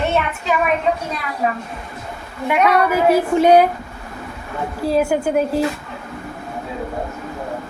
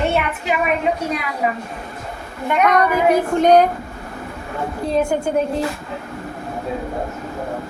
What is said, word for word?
এই আজকে আবার এগুলো কিনে আনলাম। দেখাও দেখি খুলে কি এসেছে দেখি।